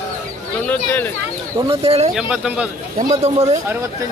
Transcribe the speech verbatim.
തൊണ്ണൂറ്റേഴ് തൊണ്ണൂറ്റേഴ് എൺപത്തൊമ്പത് എൺപത്തൊമ്പത് അറുപത്തി